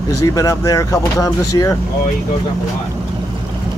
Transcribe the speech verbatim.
Has he been up there a couple times this year? Oh, he goes up a lot.